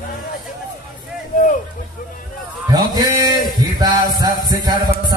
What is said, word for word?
Oke, kita saksikan bersama.